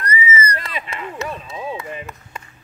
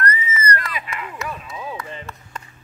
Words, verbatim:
Yeah, go to hole, baby.